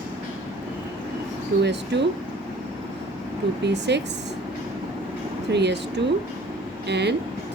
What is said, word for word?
to S to, to P six, three S to and